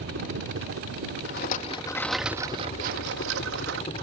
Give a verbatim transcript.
(no speech)